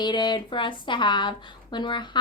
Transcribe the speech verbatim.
for us to have when we're